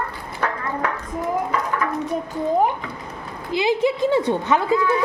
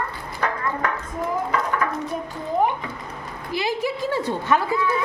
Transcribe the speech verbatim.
আর হচ্ছে তিনটে কেক। এই কেক কিনেছো? ভালো কিছু